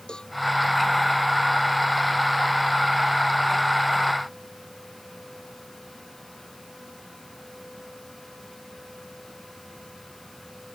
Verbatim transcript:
(no speech)